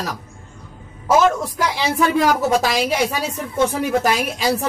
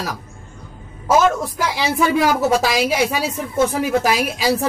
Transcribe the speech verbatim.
और उसका आंसर भी आपको बताएंगे, ऐसा नहीं सिर्फ क्वेश्चन ही बताएंगे, आंसर